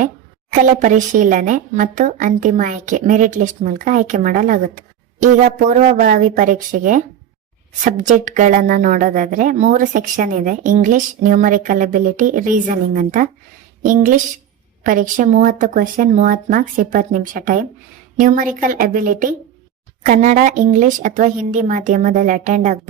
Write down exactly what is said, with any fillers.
ದಾಖಲೆ ಪರಿಶೀಲನೆ ಮತ್ತು ಅಂತಿಮ ಆಯ್ಕೆ ಮೆರಿಟ್ ಲಿಸ್ಟ್ ಮೂಲಕ ಆಯ್ಕೆ ಮಾಡಲಾಗುತ್ತೆ. ಈಗ ಪೂರ್ವಭಾವಿ ಪರೀಕ್ಷೆಗೆ ಸಬ್ಜೆಕ್ಟ್ ಗಳನ್ನ ನೋಡೋದಾದ್ರೆ ಮೂರು ಸೆಕ್ಷನ್ ಇದೆ. ಇಂಗ್ಲಿಷ್, ನ್ಯೂಮರಿಕಲ್ ಎಬಿಲಿಟಿ, ರೀಸನಿಂಗ್ ಅಂತ. ಇಂಗ್ಲಿಷ್ ಪರೀಕ್ಷೆ ಮೂವತ್ತು ಕ್ವಶನ್, ಮೂವತ್ತು ಮಾರ್ಕ್ಸ್, ಇಪ್ಪತ್ತು ನಿಮಿಷ time. Numerical ability Kannada, English ಅಥವಾ ಹಿಂದಿ ಮಾಧ್ಯಮದಲ್ಲಿ ಅಟೆಂಡ್ ಆಗಬೇಕು.